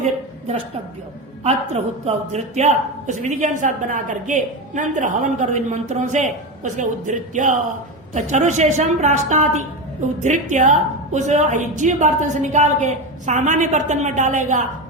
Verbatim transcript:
द्रष्टव्य अत्र हुत्वा उद्धृत्य उस विधि के अनुसार बना करके नंतर हवन करो इन मंत्रों से उसके उद्धृत्य तो चरुशेषम प्राश्नाति उद्धृत्य उस अयज्ञ बर्तन से निकाल के सामान्य बर्तन में डालेगा।